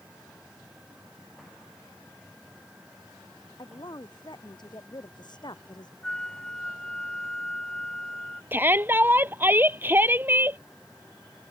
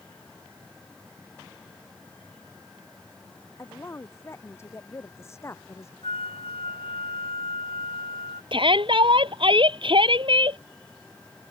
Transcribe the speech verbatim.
I've long threatened to get rid of the stuff that is... Ten dollars? Are you kidding me?